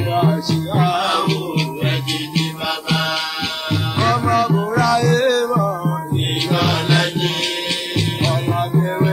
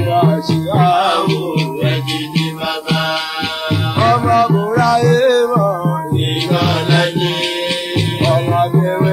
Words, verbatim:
Wàṣíwáwò ẹ̀jì ní bàbá. Ọmọ bùrá èèmọ̀ ìgbọ̀n lẹ́yìn. Ọmọ bẹ̀rẹ̀.